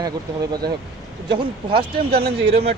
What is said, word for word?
দেখা করতে হবে বা যাই হোক। যখন ফার্স্ট টাইম জানলেন যে এরকম